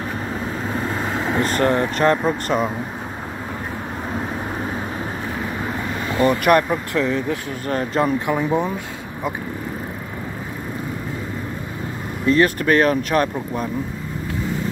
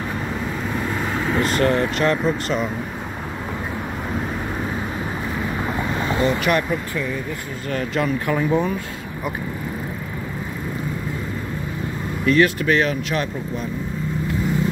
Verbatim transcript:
is uh, Chai-Brook song, or Chai-Brook two. This is uh, John Collingbourne's. Okay. He used to be on Chai-Brook one.